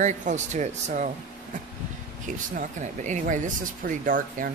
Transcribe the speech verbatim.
very close to it, so keeps knocking it. But anyway, this is pretty dark down